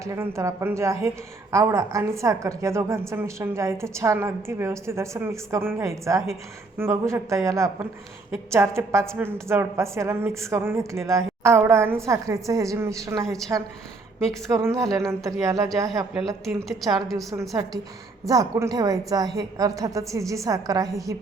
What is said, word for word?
टाकल्यानंतर आपण जे आहे आवळा आणि साखर या दोघांचं मिश्रण जे आहे ते छान अगदी व्यवस्थित असं मिक्स करून घ्यायचं आहे। बघू शकता याला आपण एक चार ते पाच मिनिट जवळपास याला मिक्स करून घेतलेलं आहे। आवळा आणि साखरेचं हे जे मिश्रण आहे छान मिक्स करून झाल्यानंतर याला जे आहे आपल्याला तीन ते चार दिवसांसाठी झाकून ठेवायचं आहे। अर्थातच ही जी साखर आहे ही